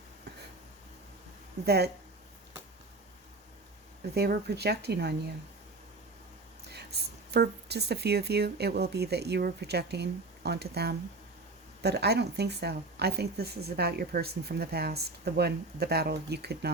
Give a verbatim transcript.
that they were projecting on you. For just a few of you, it will be that you were projecting onto them. But I don't think so. I think this is about your person from the past, the one, the battle you could not